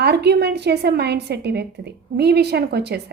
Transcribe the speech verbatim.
Argument చేసే mind set ఈ వ్యక్తిది. మీ విషయానికి వచ్చేసరికి